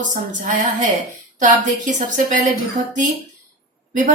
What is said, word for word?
समझाया है। तो आप देखिए सबसे पहले विभक्ति